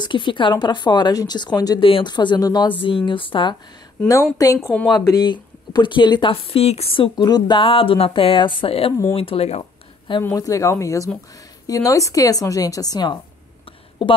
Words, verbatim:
Os que ficaram pra fora, a gente esconde dentro, fazendo nozinhos, tá? Não tem como abrir, porque ele tá fixo, grudado na peça. É muito legal. É muito legal mesmo. E não esqueçam, gente, assim, ó.